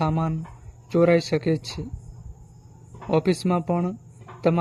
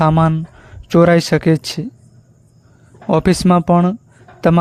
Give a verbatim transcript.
સામાન ચોરાઈ શકે છે. ઓફિસમાં પણ